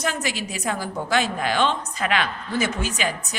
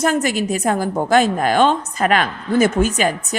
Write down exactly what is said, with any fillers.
추상적인 대상은 뭐가 있나요? 사랑. 눈에 보이지 않죠?